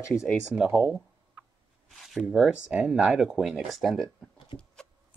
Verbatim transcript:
She's ace in the hole. Reverse and Knight of Queen extended.